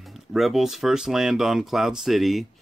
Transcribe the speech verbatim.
Rebels first land on Cloud City,